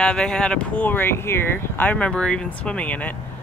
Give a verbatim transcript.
Yeah, they had a pool right here. I remember even swimming in it.